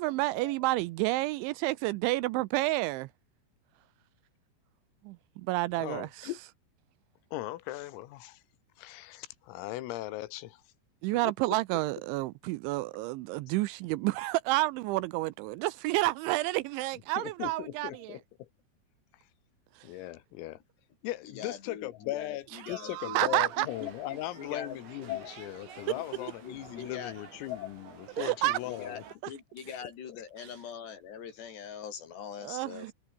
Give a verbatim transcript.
ever met anybody gay? It takes a day to prepare. But I digress. Oh, oh okay. Well, I ain't mad at you. You gotta put like a a, a, a douche in your... I don't even want to go into it. Just forget I said anything. I don't even know how we got here. Yeah, yeah. Yeah, yeah this took a bad this took a bad turn. And I'm blaming you, Michelle, because I was on an easy living got, retreat before too long. You, got, you gotta do the enema and everything else and all that uh, stuff.